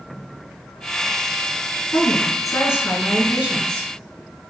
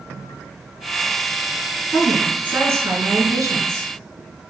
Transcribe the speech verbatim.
Home, satisfy my impatience.